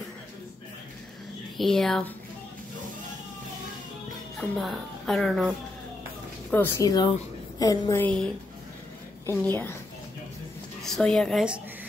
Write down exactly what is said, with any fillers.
Yeah. I'm, uh, I don't know. We'll see though. And my, and yeah. So yeah, guys.